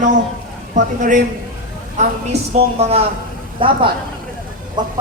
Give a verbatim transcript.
No, pati na rin ang mismong mga dapat magpa